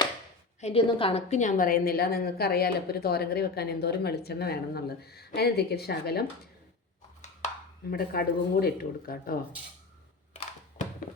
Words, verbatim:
അതിൻ്റെ ഒന്നും കണക്ക് ഞാൻ പറയുന്നില്ല, നിങ്ങൾക്കറിയാമല്ലോ ഇപ്പോൾ ഒരു തോരക്കറി വെക്കാൻ എന്തോരം വെളിച്ചെണ്ണ വേണം എന്നുള്ളത്. അതിനകത്തേക്ക് ശകലം നമ്മുടെ കടുകും കൂടി ഇട്ട് കൊടുക്കാം കേട്ടോ.